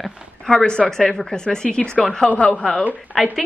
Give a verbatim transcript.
Harbor's so excited for Christmas. He keeps going ho ho ho. I think